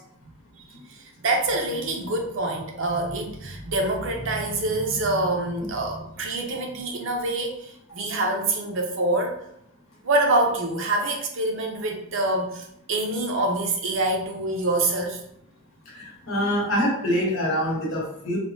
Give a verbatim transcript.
That's a really good point. Uh, it democratizes um, uh, creativity in a way we haven't seen before. What about you? Have you experimented with um, any of this A I tool yourself? Uh, I have played around with a few